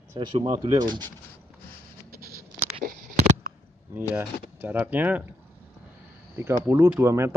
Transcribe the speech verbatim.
Saya zoom out dulu ya Om. Ini ya, jaraknya tiga puluh dua meter.